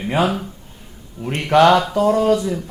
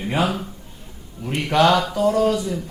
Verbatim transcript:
그러면 우리가 떨어진